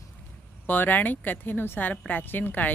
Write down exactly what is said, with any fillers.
पौराणिक कथेनुसार प्राचीन काळी